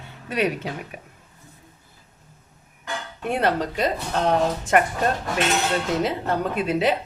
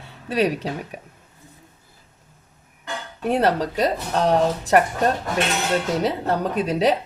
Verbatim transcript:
ഇത് വേവിക്കാൻ വെക്കാം. ഇനി നമുക്ക് ചക്ക വേവിച്ചതിന് നമുക്കിതിൻ്റെ